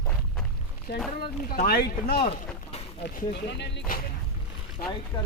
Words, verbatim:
centre tight ना और अच्छे से टाइट कर